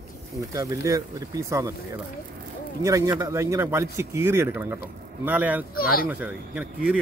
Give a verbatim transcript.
എന്നുവെച്ചാൽ വലിയ ഒരു പീസാണെന്നല്ലേ ഏതാ ഇങ്ങനെ ഇങ്ങനെ ഇങ്ങനെ വലിച്ച് കീറിയെടുക്കണം കേട്ടോ, എന്നാലേ കാര്യങ്ങൾ ശരി ഇങ്ങനെ കീറി